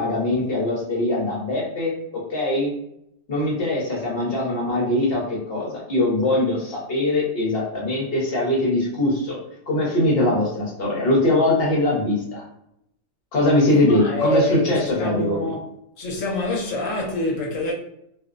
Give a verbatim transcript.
pagamenti all'osteria da Beppe, ok? Non mi interessa se ha mangiato una margherita o che cosa, io voglio sapere esattamente se avete discusso, com'è finita la vostra storia, l'ultima volta che l'ha vista, cosa vi siete Ma detti, cosa è eh, ci successo fra di voi? siamo, ci siamo lasciati perché lei